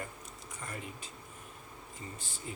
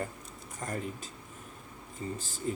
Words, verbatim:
carried in, in